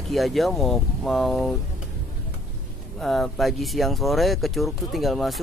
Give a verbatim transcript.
aja mau mau uh, pagi siang sore ke Curug tuh tinggal masuk.